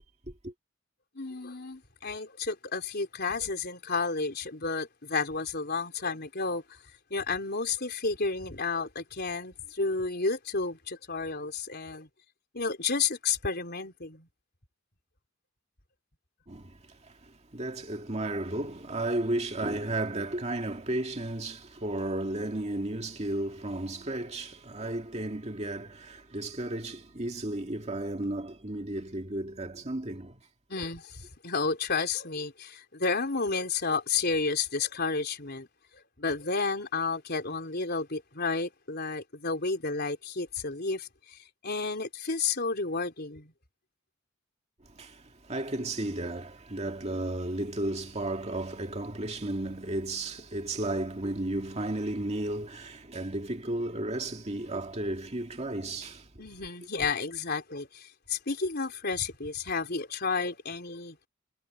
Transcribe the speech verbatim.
Mm, I took a few classes in college, but that was a long time ago. You know, I'm mostly figuring it out again through YouTube tutorials and, you know, just experimenting. That's admirable. I wish I had that kind of patience for learning a new skill from scratch. I tend to get discouraged easily if I am not immediately good at something. Mm. Oh, trust me, there are moments of serious discouragement, but then I'll get one little bit right, like the way the light hits a lift, and it feels so rewarding. I can see that that uh, little spark of accomplishment. It's it's like when you finally nail a difficult recipe after a few tries. Mhm, yeah, exactly. Speaking of recipes, have you tried any